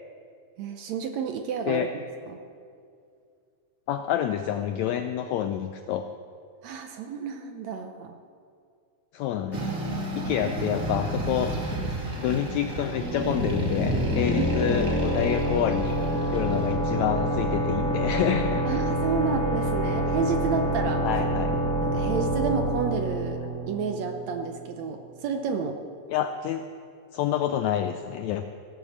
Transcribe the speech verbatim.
えー新宿に IKEA があるんで、ですか？あ、あるんですよ。あの、御苑の方に行くと。ああ、そうなんだ。そうなんです。IKEA ってやっぱあそこ、土日行くとめっちゃ混んでるんで、平日、こう大学終わりに来るのが一番空いてていいんで。ああ、そうなんですね。平日だったら、はいはなんか平日でも混んでるイメージあったんですけど、それでも、い。いや、全そんなことないですね。やっ